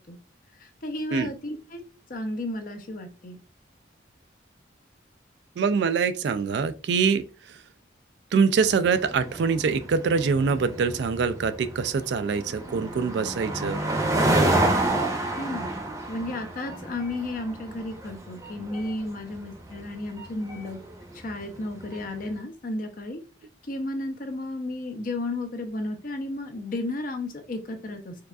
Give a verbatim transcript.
तर ही वेळ हं. अतिशय चांगली मला अशी वाटते. मग मला एक सांगा, की तुमच्या सगळ्यात आठवणीचं एकत्र जेवणाबद्दल सांगाल का? ते कसं चालायचं? कोण-कोण बसायचं? हं. म्हणजे आताच आम्ही हे आमच्या घरी करतो, की मी, माझे मिस्टर आणि आमची मुलं शाळेतनं वगैरे आले ना संध्याकाळी, की मग नंतर मग मी जेवण वगैरे बनवते आणि मग डिनर आमचं एकत्रच असतं.